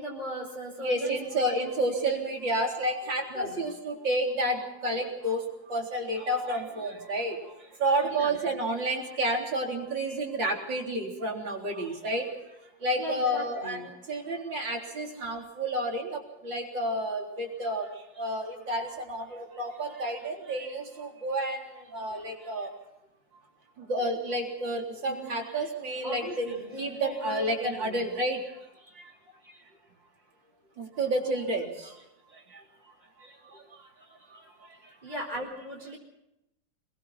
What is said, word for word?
The uh, Yes, in, so, in social medias, like hackers used to take that to collect those personal data from phones, right? Fraud calls and online scams are increasing rapidly from nowadays, right? Like, yeah, uh, exactly. and children may access harmful or in the like uh, with the uh, if there is a non proper guidance, they used to go and uh, like. Uh, uh, like uh, some hackers may like they keep them uh, like an adult, right, to the children. Yeah, I totally